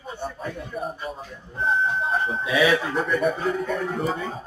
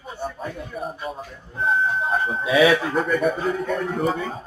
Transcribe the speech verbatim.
Acontece, o jogo é rápido, ele quer de novo, hein?